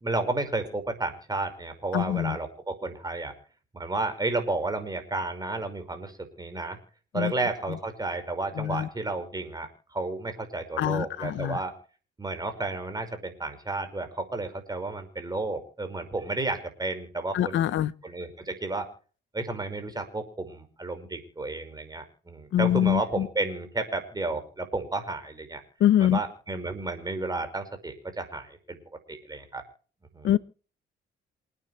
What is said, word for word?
มันเราก็ไม่เคยคบกับต่างชาติไงเพราะว่าเวลาเราคบกับคนไทยอะเหมือนว่าเฮ้ยเราบอกว่าเรามีอาการนะเรามีความรู้สึกนี้นะตอนแรกๆเขาเข้าใจแต่ว่าจังหวะที่เราดิ่งอะเขาไม่เข้าใจตัวโรคแล้วแต่ว่าเหมือนว่าแฟนเราน่าจะเป็นต่างชาติด้วยเขาก็เลยเข้าใจว่ามันเป็นโรคเออเหมือนผมไม่ได้อยากจะเป็นแต่ว่าคนอาๆๆคนอื่นเขาจะคิดว่าเฮ้ยทำไมไม่รู้จักควบคุมอารมณ์ดิ่งตัวเองอะไรเงี้ยอืมอืก็คือเหมือนว่าผมมเป็นแค่แป๊บเดียวแล้วผมก็หายอะไรเงี้ย อือฮึเหมือนว่าเหมือนเหมือนเหมือนมีเวลาตั้งสติก็จะหายเป็นปกติอะไรเงี้ยครับอือฮึอืม